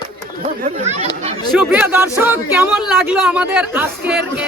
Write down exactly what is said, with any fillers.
সুপ্রিয় দর্শক, কেমন লাগলো আমাদের আজকের